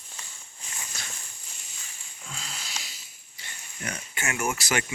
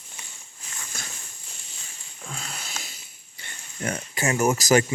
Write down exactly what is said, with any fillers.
Yeah, it kind of looks like